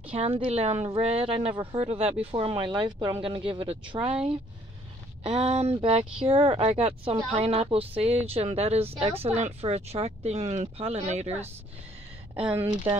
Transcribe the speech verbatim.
Candyland Red. I never heard of that before in my life, but I'm gonna give it a try. And back here I got some pineapple sage, and that is excellent for attracting pollinators. And then